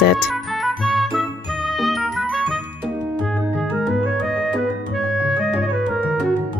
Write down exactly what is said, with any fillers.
it.